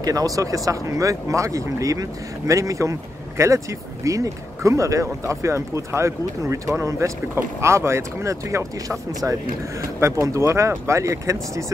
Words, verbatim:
Genau solche Sachen mag ich im Leben. Und wenn ich mich um relativ wenig kümmere und dafür einen brutal guten Return on Invest bekomme. Aber jetzt kommen natürlich auch die Schattenseiten bei Bondora, weil ihr kennt diese